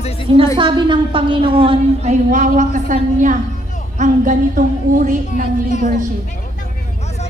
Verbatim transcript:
Sinasabi ng Panginoon ay wawakasan niya ang ganitong uri ng leadership.